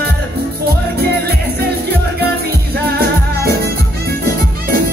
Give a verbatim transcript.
porque él es el que organiza.